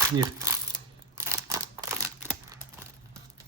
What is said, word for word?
bir.